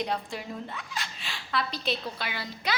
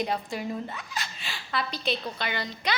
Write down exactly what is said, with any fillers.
Good afternoon. Ah, happy kay ko karon ka.